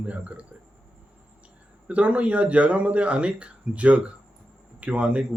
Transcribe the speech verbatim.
करते. मित्रांनो, या जगामध्ये अनेक जग किंवा अनेक